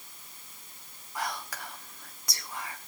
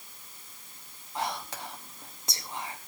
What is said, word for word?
Welcome to our